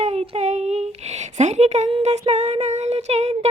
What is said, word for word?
సరిగంగ స్నానాలు చేద్దాం.